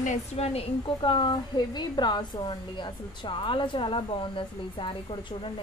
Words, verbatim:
next one ఇంకొక heavy brasso అండి, అసలు చాలా చాలా బాగుంది అసలు ఈ శారీ కూడా చూడండి